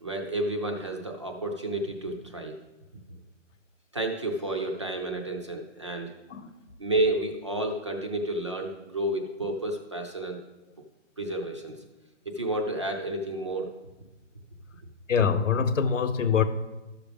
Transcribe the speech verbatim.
where everyone has the opportunity to thrive. Thank you for your time and attention, and may we all continue to learn, grow with purpose, passion, and p- preservations. If you want to add anything more, Yeah, one of the most important